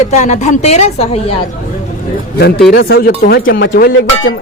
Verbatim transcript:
ना धनतेरस है आज, धनतेरस हो जो तुम्हें चम्मच लेके